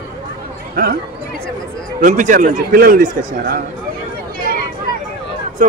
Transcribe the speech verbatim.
రంపిచర్ల నుంచి పిల్లల్ని తీసుకొచ్చినారా? సో